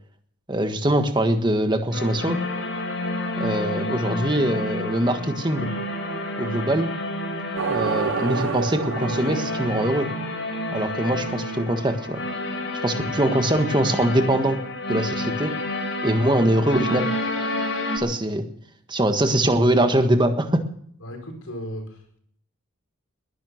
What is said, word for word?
Euh, justement, tu parlais de la consommation. Euh, aujourd'hui, euh, le marketing au global euh, nous fait penser que consommer, c'est ce qui nous rend heureux. Alors que moi, je pense plutôt le contraire, tu vois. Je pense que plus on consomme, plus on se rend dépendant de la société, et moins on est heureux au final. Ça, c'est si on, ça, c'est si on veut élargir le débat. Bah écoute, euh,